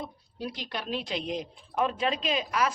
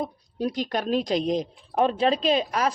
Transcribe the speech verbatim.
इनकी करनी चाहिए और जड़ के आस